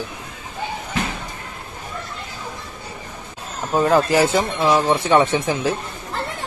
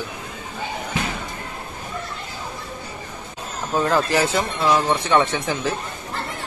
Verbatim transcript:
അപ്പോൾ ഇവിടെ അത്യാവശ്യം കുറച്ച് കളക്ഷൻസ് ഉണ്ട്.